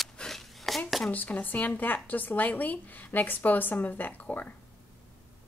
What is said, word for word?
Okay, so I'm just going to sand that just lightly and expose some of that core.